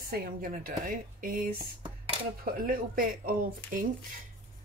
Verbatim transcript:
See, I'm going to do is I'm going to put a little bit of ink